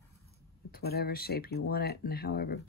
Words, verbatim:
with whatever shape you want it and however